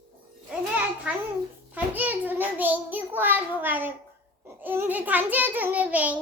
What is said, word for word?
근데 단 단지를 주는 비행기 구하러 가는. 근데 단지를 주는 비행기.